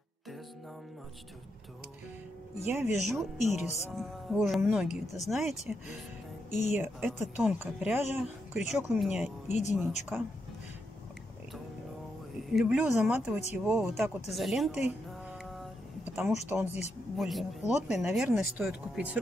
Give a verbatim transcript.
Я вяжу ирисом. Вы уже многие это знаете. И это тонкая пряжа. Крючок у меня единичка. Люблю заматывать его вот так вот изолентой, потому что он здесь более плотный. Наверное, стоит купить